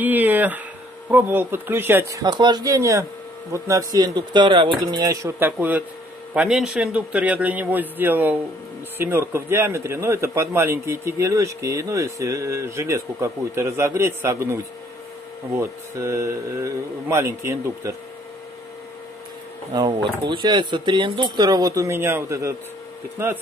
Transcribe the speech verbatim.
И пробовал подключать охлаждение вот на все индуктора. Вот у меня еще вот такой вот поменьше индуктор я для него сделал, семерка в диаметре, но это под маленькие тягелечки, и, ну, если железку какую-то разогреть, согнуть, вот, маленький индуктор. Вот, получается три индуктора, вот у меня вот этот пятнадцать.